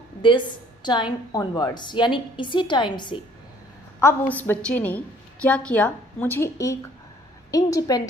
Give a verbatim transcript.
this time onwards, यानी इसी time से अब उस बच्चे ने क्या किया, मुझे एक इंडिपेंडेंट